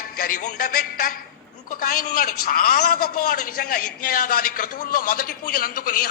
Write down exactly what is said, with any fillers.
గరివుండ పెట్ట. ఇంకొక ఆయన ఉన్నాడు చాలా గొప్పవాడు నిజంగా, యజ్ఞయాగాది క్రతువుల్లో మొదటి పూజలు అందుకుని